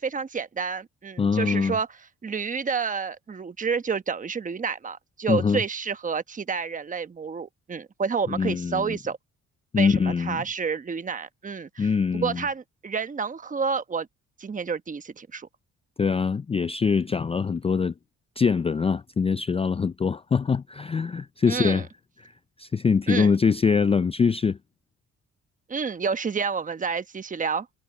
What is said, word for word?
非常简单，嗯，嗯就是说驴的乳汁就等于是驴奶嘛，就最适合替代人类母乳。嗯，回头我们可以搜一搜，为什么它是驴奶。嗯嗯，不过它人能喝，我今天就是第一次听说。对啊，也是长了很多的见闻啊，今天学到了很多，哈哈，谢谢、嗯、谢谢你提供的这些冷知识。嗯，有时间我们再继续聊。